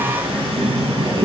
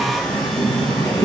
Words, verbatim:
(no speech)